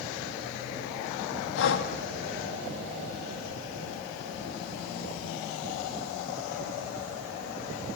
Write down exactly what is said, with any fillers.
(no speech)